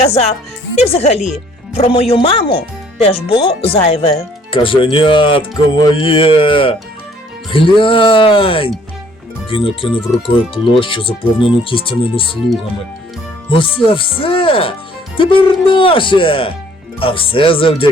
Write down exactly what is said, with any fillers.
казав. І взагалі, про мою маму теж було зайве. Кошенятко моє, глянь! Він окинув рукою площу, заповнену кістяними слугами. Оце все! Тепер наше! А все завдяки